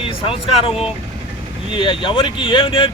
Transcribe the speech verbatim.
ఈ సంస్కారము ఎవరికి ఏమి